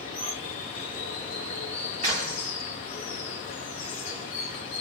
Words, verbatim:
(no speech)